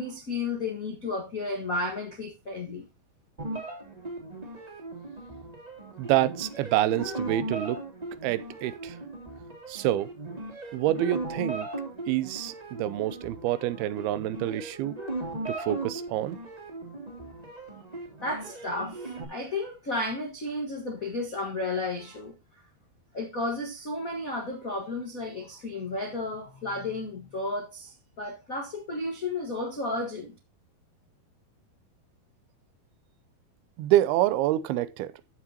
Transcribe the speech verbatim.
companies feel they need to appear environmentally friendly. That's a balanced way to look at it. So, what do you think is the most important environmental issue to focus on? That's tough. I think climate change is the biggest umbrella issue. It causes so many other problems like extreme weather, flooding, droughts, but plastic pollution is also urgent. They are all connected.